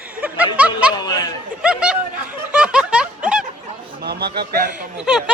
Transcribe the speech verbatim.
मामा का प्यार कम हो गया।